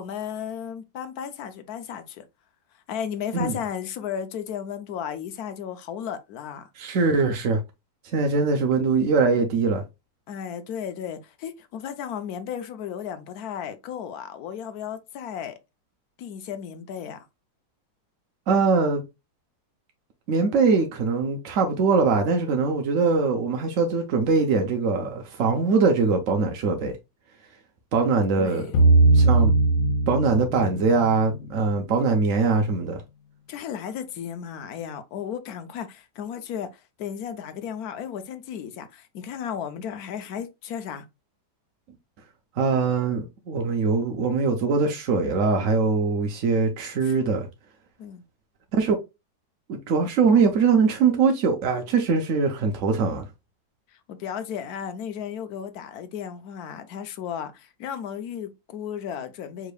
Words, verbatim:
我们搬搬下去，搬下去。哎，你没发嗯，现是不是最近温度啊一下就好冷了？是是是，现在真的是温度越来越低了。哎，对对，哎，我发现我棉被是不是有点不太够啊？我要不要再订一些棉被啊？呃，棉被可能差不多了吧，但是可能我觉得我们还需要多准备一点这个房屋的这个保暖设备，保暖的对，像保暖的板子呀，呃，保暖棉呀什么的。这还来得及吗？哎呀，我我赶快赶快去，等一下打个电话。哎，我先记一下，你看看我们这儿还还缺啥？嗯，我们有我们有足够的水了，还有一些吃的，嗯。但是主要是我们也不知道能撑多久呀，这真是很头疼啊。我表姐啊那阵又给我打了个电话，她说让我们预估着准备